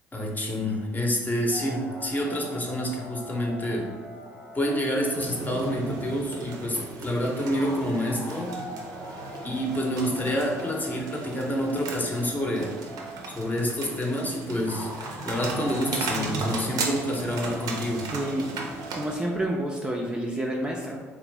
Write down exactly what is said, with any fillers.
Ay, chin. Este, sí, sí, otras personas que justamente pueden llegar a estos estados meditativos y pues la verdad te admiro como maestro y pues me gustaría pla- seguir platicando en otra ocasión sobre, sobre estos temas y pues la verdad cuando gustes, hermano, como siempre un placer hablar contigo. Y como siempre, un gusto y felicidad del maestro.